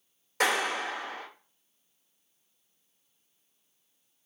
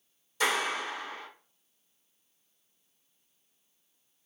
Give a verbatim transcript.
(no speech)